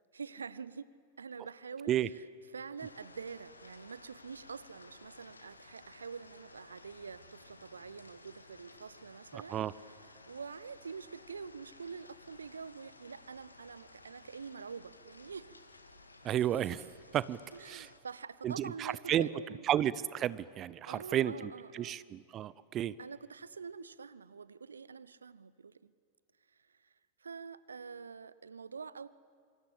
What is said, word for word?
يعني أنا باحاول أوكي. فعلًا أتدارى، يعني ما تشوفنيش أصلًا، مش مثلًا أتح أحاول إن أنا أبقى عادية، طفلة طبيعية موجودة في الفصل مثلًا، أها. وعادي مش بتجاوب، مش كل الأطفال بيجاوبوا يعني، لأ أنا م أنا م أنا كإني مرعوبة فاهمني؟ أيوه، أيوه فاهمِك. فح أنتِ فطبعًا أنتِ لازم حرفيًا كنتِ أتدارى. بتحاولي تستخبي، يعني حرفيًا أنتِ ما آه، آه. كنتيش آه، أوكي. أنا كنت حاسة إن أنا مش فاهمة هو بيقول إيه، أنا مش فاهمة هو بيقول إيه. ف آآ الموضوع أو